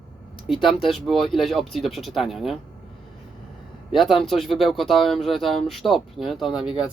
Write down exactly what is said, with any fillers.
I tam też było ileś opcji do przeczytania, nie? Ja tam coś wybełkotałem, że tam stop, nie? Tą nawigację